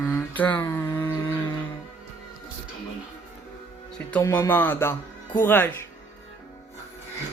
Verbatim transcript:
C'est ton moment, Adam. Courage.